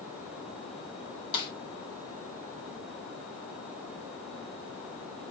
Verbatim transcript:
(no speech)